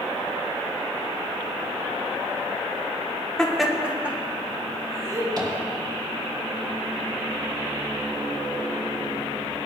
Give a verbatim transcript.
(no speech)